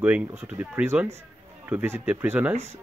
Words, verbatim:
going also to the prisons to visit the prisoners